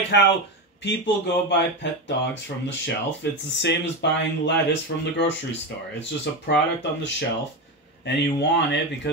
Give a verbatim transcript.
like how people go buy pet dogs from the shelf. It's the same as buying lettuce from the grocery store. It's just a product on the shelf, and you want it because